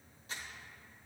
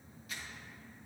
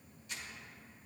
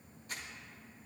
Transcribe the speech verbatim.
(no speech)